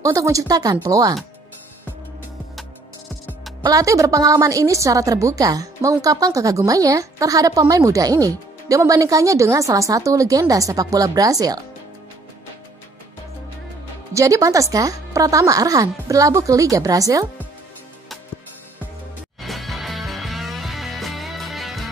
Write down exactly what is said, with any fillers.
untuk menciptakan peluang. Pelatih berpengalaman ini secara terbuka mengungkapkan kekagumannya terhadap pemain muda ini dan membandingkannya dengan salah satu legenda sepak bola Brasil. Jadi pantaskah Pratama Arhan berlabuh ke Liga Brasil?